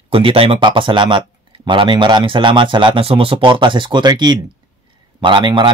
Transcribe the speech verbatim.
kundi tayo magpapasalamat. Maraming maraming salamat sa lahat ng sumusuporta sa Scooter Kid. Maraming maraming